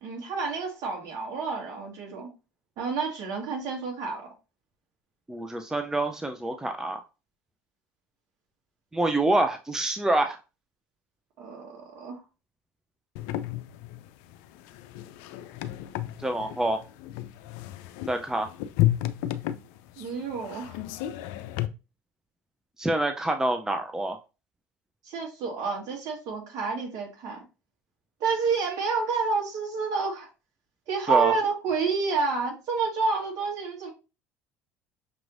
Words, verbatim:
嗯，他把那个扫描了，然后这种，然后那只能看线索卡了。五十三张线索卡，莫尤啊，不是啊。呃，再往后，再看。没有。现在看到哪儿了？线索在线索卡里在看，但是也没有看到思思的给皓月的回忆啊！这么重要的东西，你们怎么？